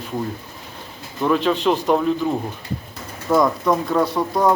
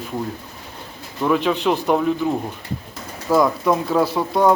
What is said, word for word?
Короче, все, ставлю другу. Так, там красота.